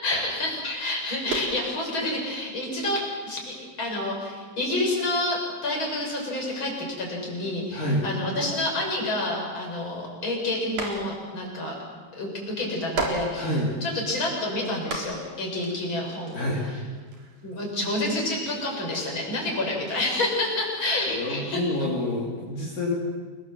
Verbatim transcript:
いや本当に一度あのイギリスの大学卒業して帰ってきた時に、はい、あの私の兄があの英検のなんか受け、受けてたので、はい、ちょっとちらっと見たんですよ、英検いちねん本、はい、超絶ちんぷんかんぷんでしたね。何これみたいな。実際